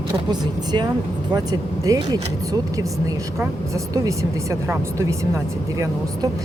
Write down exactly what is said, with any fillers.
Пропозиція двадцять дев'ять відсотків знижка за сто вісімдесят грам сто вісімнадцять дев'яносто.